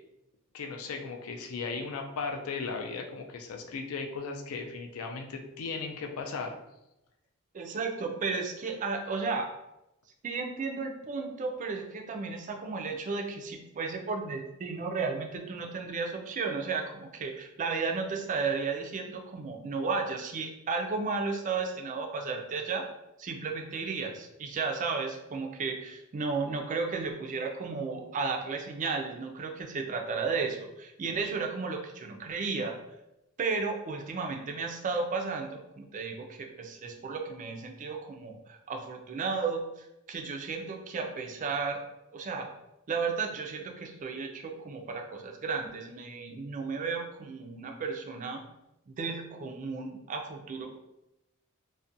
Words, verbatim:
que no sé, como que si hay una parte de la vida como que está escrito y hay cosas que definitivamente tienen que pasar. Exacto, pero es que, ah, o sea, sí entiendo el punto, pero es que también está como el hecho de que si fuese por destino, realmente tú no tendrías opción, o sea, como que la vida no te estaría diciendo como no vayas, si algo malo estaba destinado a pasarte allá, simplemente irías y ya sabes, como que no, no creo que se pusiera como a darle señales, no creo que se tratara de eso, y en eso era como lo que yo no creía. Pero últimamente me ha estado pasando, como te digo, que pues, es por lo que me he sentido como afortunado, que yo siento que a pesar, o sea, la verdad yo siento que estoy hecho como para cosas grandes, me, no me veo como una persona del común a futuro,